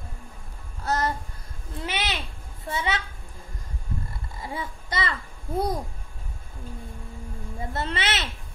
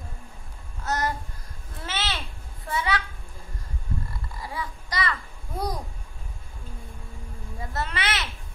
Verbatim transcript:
मैं फर्क रखता हूँ जब मैं